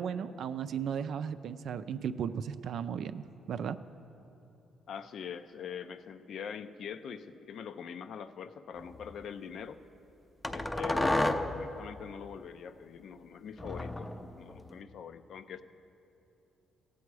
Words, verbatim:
bueno, aún así no dejabas de pensar en que el pulpo se estaba moviendo, ¿verdad? Así es, eh, me sentía inquieto y sentí que me lo comí más a la fuerza para no perder el dinero. Eh, honestamente no lo volvería a pedir, no, no es mi favorito, no fue mi favorito, aunque